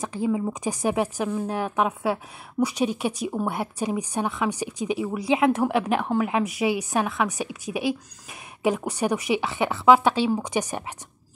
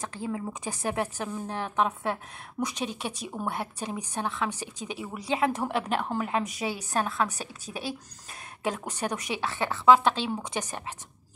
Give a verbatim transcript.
تقييم المكتسبات من طرف مشتركات امهات التلاميذ سنه خامسه ابتدائي واللي عندهم ابنائهم العام الجاي سنه خامسه ابتدائي. قال لك استاذه وشيء اخر اخبار تقييم مكتسبات.